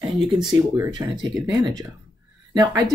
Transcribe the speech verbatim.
And you can see what we were trying to take advantage of. Now, I did